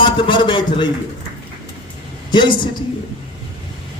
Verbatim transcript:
रात भर बैठ रही है। क्या स्थिति है?